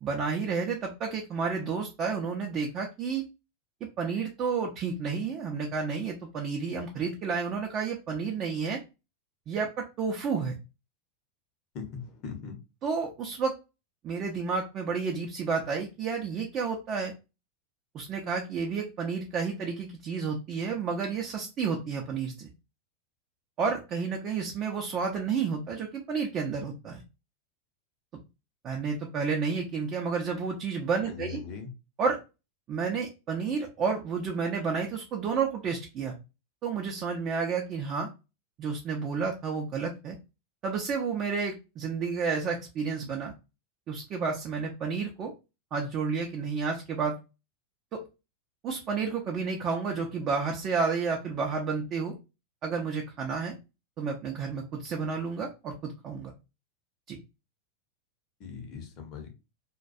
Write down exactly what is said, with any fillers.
बना ही रहे थे तब तक एक हमारे दोस्त आए, उन्होंने देखा कि ये पनीर तो ठीक नहीं है। हमने कहा नहीं ये तो पनीर ही हम खरीद के लाए हैं। उन्होंने कहा ये पनीर नहीं है, ये आपका टोफू है। तो उस वक़्त मेरे दिमाग में बड़ी अजीब-सी बात आई कि यार ये क्या होता है? उसने कहा कि ये भी एक पनीर का ही तरीके की चीज़ होती है मगर ये सस्ती होती है पनीर से और कहीं न कहीं इसमें वो स्वाद नहीं होता जो कि पनीर के अंदर होता है। तो मैंने तो पहले नहीं यकीन किया मगर जब वो चीज़ बन हाँ जी, गई हाँ जी। और मैंने पनीर और वो जो मैंने बनाई थी उसको दोनों को टेस्ट किया, तो मुझे समझ में आ गया कि हाँ, जो उसने बोला था वो गलत है। तब से वो मेरे ज़िंदगी का ऐसा एक्सपीरियंस बना कि उसके बाद से मैंने पनीर को हाथ जोड़ लिया कि नहीं आज के बाद तो उस पनीर को कभी नहीं खाऊँगा जो कि बाहर से आ रही है या फिर बाहर बनते हो। अगर मुझे खाना है, तो मैं अपने घर में खुद से बना लूँगा और खुद खाऊँगा। जी। जी, समझ